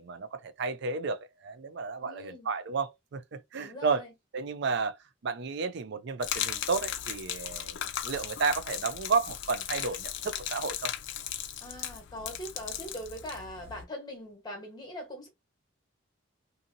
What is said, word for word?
mà nó có thể thay thế được ấy, đấy, nếu mà đã gọi là huyền Ừm. thoại, đúng không? Đúng Rồi, rồi. thế nhưng mà bạn nghĩ ấy thì một nhân vật truyền hình tốt ấy, thì liệu người ta có thể đóng góp một phần thay đổi nhận thức của xã hội không? À, có chứ, có chứ, đối với cả bản thân mình và mình nghĩ là cũng s